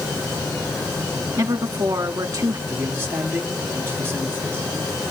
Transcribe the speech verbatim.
Never before were two... Begin standing into the senses.